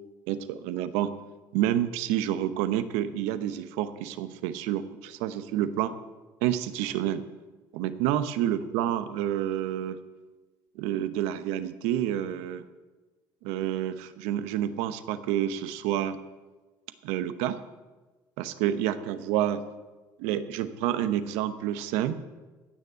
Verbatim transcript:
mettre en avant, même si je reconnais qu'il y a des efforts qui sont faits. Sur, ça, c'est sur le plan institutionnel. Bon, maintenant, sur le plan euh, euh, de la réalité, euh, euh, je, ne, je ne pense pas que ce soit euh, le cas, parce qu'il n'y a qu'à voir, les, je prends un exemple simple,